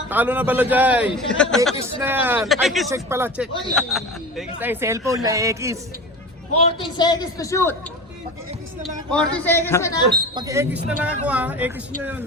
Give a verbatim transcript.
Talo na pala Jai. X na yan. Ay, check pala, check. X na yung cellphone na X. fourteen seconds to shoot. Paki-X na lang ako. fourteen seconds na. Paki-X na lang ako ha. X nyo yun.